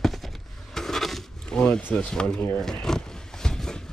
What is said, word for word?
What's this one here?